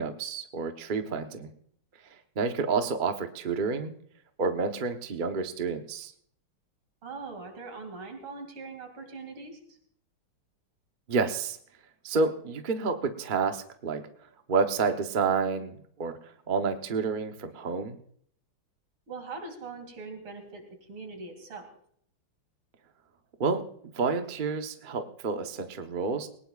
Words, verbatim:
ups, or tree planting. Now you could also offer tutoring or mentoring to younger students. Oh, are there online volunteering opportunities? Yes, so you can help with tasks like website design or online tutoring from home. Well, how does volunteering benefit the community itself? Well, volunteers help fill essential roles